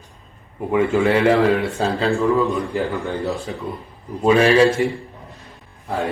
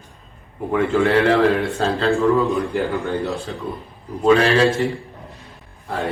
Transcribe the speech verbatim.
উপরে চলে এলাম, এবারে স্নান টান করবো। ঘড়িতে এখন প্রায় দশটা উপর হয়ে গেছে।